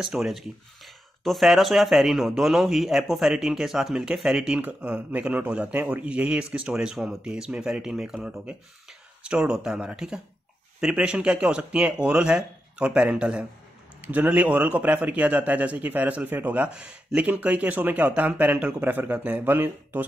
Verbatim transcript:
Storage की। तो ferrous हो या फेरिन हो, दोनों ही एपोफेरिटीन के साथ मिलकर फेरिटीन में कन्वर्ट हो जाते हैं और यही इसकी स्टोरेज फॉर्म होती है, इसमें फेरिटीन में कन्वर्ट होकर स्टोर्ड होता है हमारा, ठीक है। प्रिपरेशन क्या क्या हो सकती है, ओरल है और पेरेंटल है। जनरली ओरल को प्रेफर किया जाता है जैसे कि फेरस सल्फेट होगा, लेकिन कई केसों में क्या होता है हम पेरेंटल को प्रेफर करते हैं। वन तो